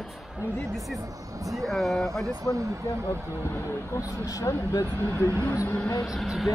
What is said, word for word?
Indeed, this is the uh, oldest one in terms of uh, construction, but in the use we make together.